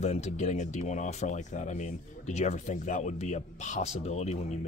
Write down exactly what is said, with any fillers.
Then to getting a D one offer like that, I mean, did you ever think that would be a possibility when you